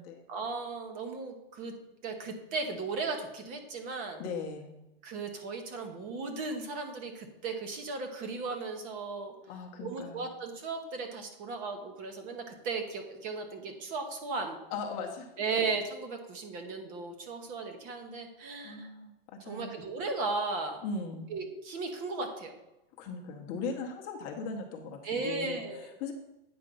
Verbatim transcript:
아 너무 그 그러니까 그때 그 노래가 좋기도 했지만 네. 그 저희처럼 모든 사람들이 그때 그 시절을 그리워하면서 아 너무 그니까요. 좋았던 추억들에 다시 돌아가고 그래서 맨날 그때 기억 기억났던 게 추억 소환. 아 맞아요. 예. 천구백구십 몇 년도 추억 소환 이렇게 하는데 아 정말 그 맞아요. 노래가 음. 예 힘이 큰 것 같아요. 그러니까요. 노래는 항상 달고 다녔던 것 같은데 예. 그래서